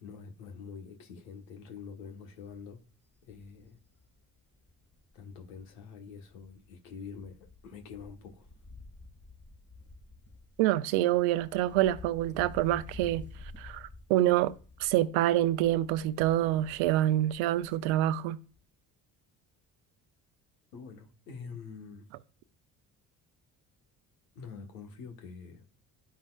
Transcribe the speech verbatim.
no es, no es muy exigente el ritmo que vengo llevando. Eh, tanto pensar y eso, y escribir me, me quema un poco. No, sí, obvio, los trabajos de la facultad, por más que uno se pare en tiempos y todo, llevan, llevan su trabajo. Pero bueno, em, nada, confío que,